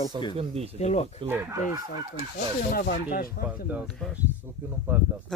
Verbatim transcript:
Să-l când dice, deloc. Deci s-au contat, e un avantaj foarte mare. Să-l când în partea asta.